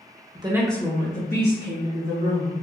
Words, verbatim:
The next moment the beast came into the room.